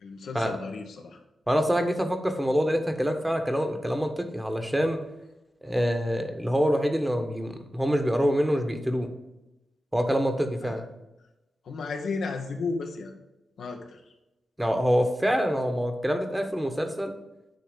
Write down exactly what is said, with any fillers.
ف... المسلسل غريب صراحة. فانا صراحه جيت افكر في الموضوع ده، لقيتها كلام فعلا، كلام كلام منطقي، علشان آه اللي هو الوحيد اللي هو, بي... هو مش بيقربوا منه، مش بيقتلوه. هو كلام منطقي فعلا. هم عايزين يعذبوه بس يعني، ما أكتر. هو هو فعلا، هو ما هو الكلام ده اتقال في المسلسل،